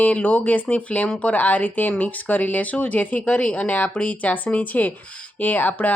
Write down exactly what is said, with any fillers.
લો ગેસની ફ્લેમ પર આ રીતે મિક્સ કરી લેશું, જેથી કરી અને આપણી ચાસણી છે એ આપણા